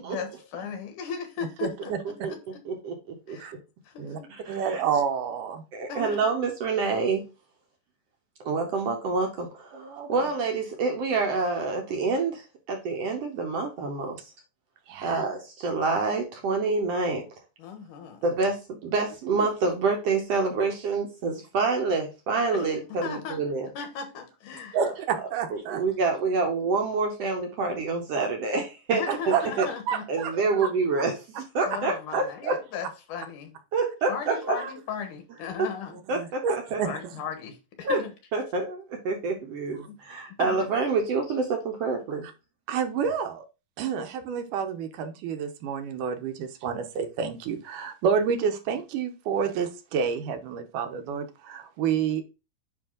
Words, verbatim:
That's funny. Nothing at all. Hello, Miss Renee. Welcome, welcome, welcome. Well, ladies, it, we are uh, at the end at the end of the month almost. Yeah. Uh, it's July twenty-ninth. Mm-hmm. The best best month of birthday celebrations is finally, finally coming to an end. we got we got one more family party on Saturday, and there will be rest. Oh my, that's funny. Party, party, party. Party, party. It is. Uh, Laverne, would you open us up in prayer, please? I will. Heavenly Father, we come to you this morning, Lord. We just want to say thank you. Lord, we just thank you for this day, Heavenly Father. Lord, we